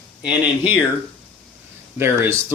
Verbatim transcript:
And in here, there is